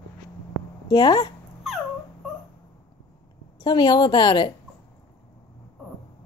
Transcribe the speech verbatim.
Yeah? Tell me all about it.